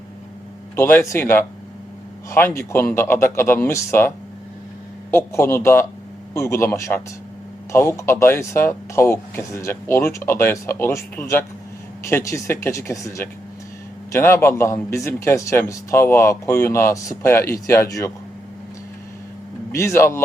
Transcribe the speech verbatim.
Dolayısıyla hangi konuda adak adanmışsa o konuda uygulama şart. Tavuk adaysa tavuk kesilecek. Oruç adaysa oruç tutulacak. Keçi ise keçi kesilecek. Cenab-ı Allah'ın bizim keseceğimiz tavuğa, koyuna, sıpaya ihtiyacı yok. Biz Allah